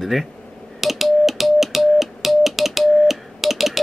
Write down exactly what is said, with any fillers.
Vedere?